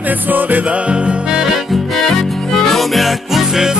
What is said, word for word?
de soledad. No me acuses